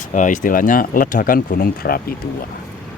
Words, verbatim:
uh, istilahnya ledakan gunung berapi tua.